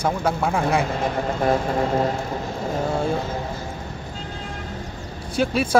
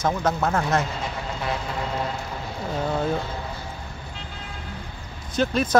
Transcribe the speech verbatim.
Sóng đang bán hàng ngày. Uh, chiếc lít xăng